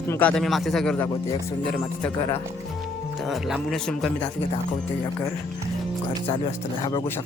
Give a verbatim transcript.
तुमका आता मी मातीचं घर दाखवते, एक सुंदर मातीचं घर आहे. तर लांबूनच तुमका मी दाखवते दाखवते या घर घर चालू असतं. हा बघू शकता